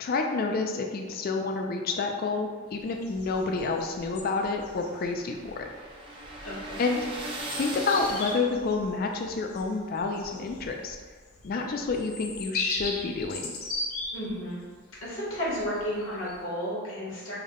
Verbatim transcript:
Try to notice if you'd still want to reach that goal, even if nobody else knew about it or praised you for it. And think about whether the goal matches your own values and interests, not just what you think you should be doing. Mm-hmm. Sometimes working on a goal can start